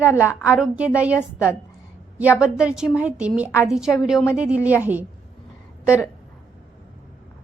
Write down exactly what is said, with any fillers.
शरीराला आरोग्यदायी असतात याबद्दलची माहिती मी आधीच्या व्हिडिओमध्ये दिली आहे. तर